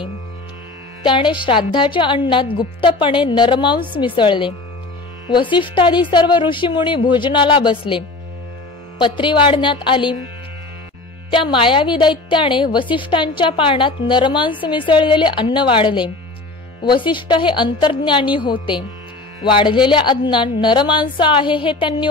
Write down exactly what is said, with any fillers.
त्याने श्राद्धाच्या अन्नात गुप्तपणे नरमांस मिसळले. वसिष्ठादी सर्व ऋषीमुनी भोजनाला बसले. पत्री वाढण्यात आली. त्या मायावी दैत्याने वसिष्ठांच्या पानात नरमांस मिसळलेले अन्न वाढले. वसिष्ठ हे अंतर्ज्ञानी होते. वाढलेल्या अन्नात नरमांस आहे हे त्यांनी